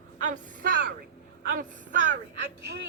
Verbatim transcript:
I'm sorry. I'm sorry. I can't.